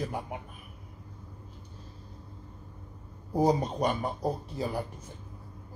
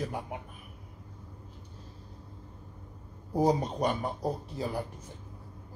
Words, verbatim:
e mamona. O makwa ma oki ala tu fe.